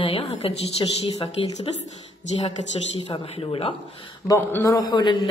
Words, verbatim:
هنايا هكا تجي تشرشيفه كي يلتبس تجي هكا تشرشيفه محلوله. بون نروحوا لل